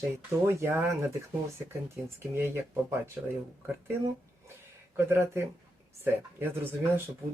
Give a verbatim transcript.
І то я надихнулася Кандинським. Я як побачила його картину «Квадрати», все, я зрозуміла, що буду